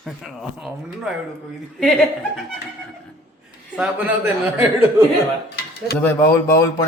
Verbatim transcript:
સાપ બનાવતા bowl bowl પણ